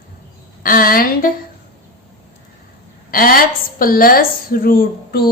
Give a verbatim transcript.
and x plus root two